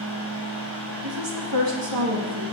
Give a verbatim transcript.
Is this the first song?